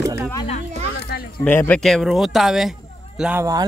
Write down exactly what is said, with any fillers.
La bala. Ve, qué bruta, ve. La bala.